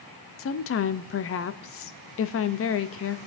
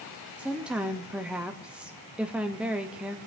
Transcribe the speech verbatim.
Sometime, perhaps, if I'm very careful.